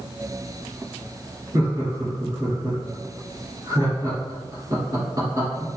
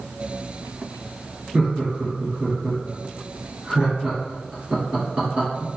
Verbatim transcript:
(no speech)